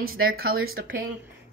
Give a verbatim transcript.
change their colors to pink.